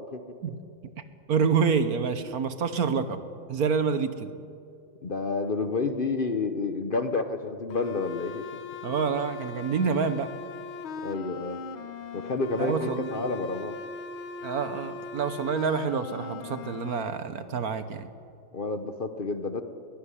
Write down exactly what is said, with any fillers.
اوروجواي يا باشا، خمستاشر لقب زي ريال مدريد كده. ده الأوروجواي دي جامدة واحنا مش واخدين بالنا ولا إيه؟ اه لا كانوا جامدين زمان بقى. أيوه. وخدوا لا كمان بس اتنين كأس عالم ورا بعض. اه اه لا بس والله لعبه حلوه بصراحه، اتبسطت اللي انا لعبتها معاك يعني. وأنا اتبسطت جدا.